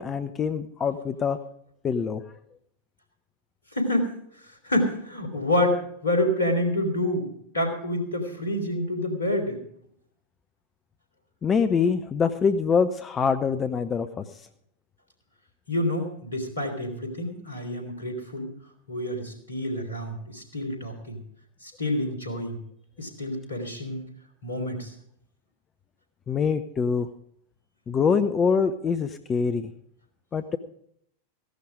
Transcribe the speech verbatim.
and came out with a pillow. What were you planning to do? Tuck with the fridge into the bed? Maybe the fridge works harder than either of us. You know, despite everything, I am grateful we are still around, still talking, still enjoying, still cherishing moments. Me too. Growing old is scary, but